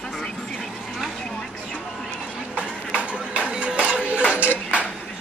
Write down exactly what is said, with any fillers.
Face à une série de plaintes, une action collective